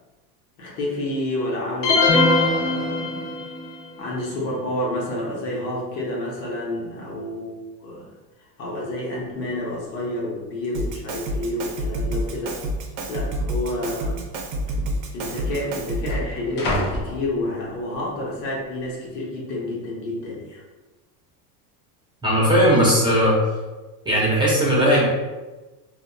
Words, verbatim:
اختفي ولا عندي عندي سوبر باور مثلا ابقى زي هالك كده مثلا، او او ابقى زي انت مان ابقى صغير وكبير ومش عارف ايه والكلام ده وكده. لا، هو الذكاء الذكاء هيحل لي حاجات كتير، وهقدر اساعد بيه ناس كتير جدا جدا جدا يعني. انا فاهم، بس آه، يعني بحس ان ده